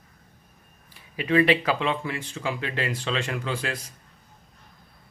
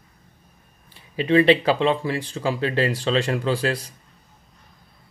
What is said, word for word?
It will take couple of minutes to complete the installation process.